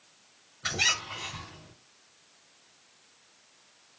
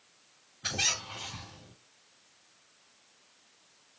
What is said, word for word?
(no speech)